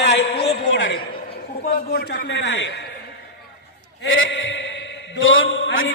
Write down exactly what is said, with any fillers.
तो गोड आहे, खूपच गोड चॉकलेट आहे. एक दोन आणि